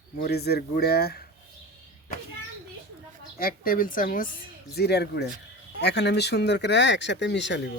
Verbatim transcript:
মরিচের গুঁড়া, এক টেবিল চামচ জিরার গুঁড়া। এখন আমি সুন্দর করে একসাথে মিশা নিব।